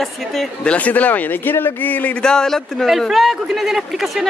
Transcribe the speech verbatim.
Las siete. De las siete de la mañana. ¿Y quién es lo que le gritaba adelante? No, el no. flaco que no tiene explicaciones.